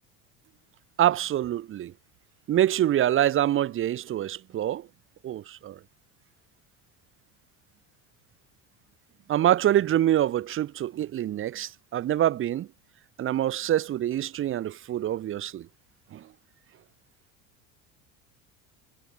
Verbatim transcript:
Absolutely. Makes you realize how much there is to explore. Oh, sorry. I'm actually dreaming of a trip to Italy next. I've never been, and I'm obsessed with the history and the food, obviously.